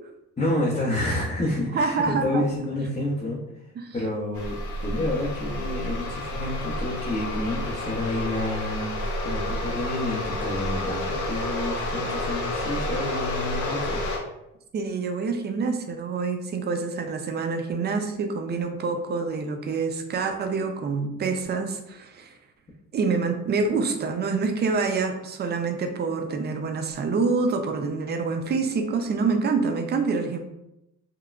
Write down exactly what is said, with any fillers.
No, está, estaba diciendo un ejemplo, pero pues mira, la verdad que en muchos ejemplos creo que una persona iba con un poco de intentar aumentar tus puntos en ejercicio o otro. Sí, yo voy al gimnasio, ¿no? Voy cinco veces a la semana al gimnasio y combino un poco de lo que es cardio con pesas y me, man- me gusta, ¿no? No es que vaya solamente por tener buena salud o por tener buen físico, sino me encanta, me encanta ir al gimnasio.